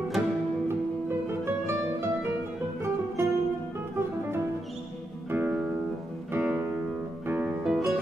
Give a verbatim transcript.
(no speech)